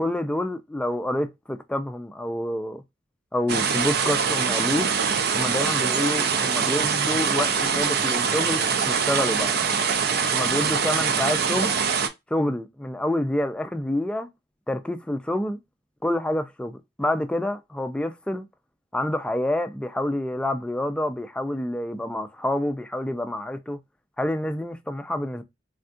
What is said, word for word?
كل دول لو قريت في كتابهم او او في بودكاست هم قالوه، هما دايما بيقولوا هما بيدوا وقت ثابت للشغل يشتغلوا بقى. هما بيدوا ثمان ساعات شغل شغل من اول دقيقة لاخر دقيقة، تركيز في الشغل، كل حاجة في الشغل. بعد كده هو بيفصل، عنده حياة، بيحاول يلعب رياضة، بيحاول يبقى مع اصحابه، بيحاول يبقى مع عيلته. هل الناس دي مش طموحة بالنسبة